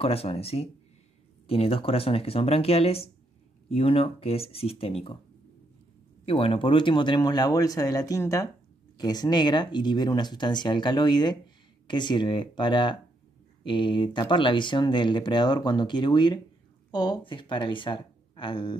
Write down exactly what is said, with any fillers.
corazones, ¿sí? Tiene dos corazones que son branquiales y uno que es sistémico. Y bueno, por último tenemos la bolsa de la tinta, que es negra y libera una sustancia alcaloide que sirve para eh, tapar la visión del depredador cuando quiere huir o desparalizar al